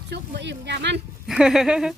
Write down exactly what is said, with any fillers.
ชุบบ่อิ่มอย่ามัน